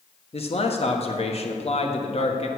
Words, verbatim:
This last observation applied to the dark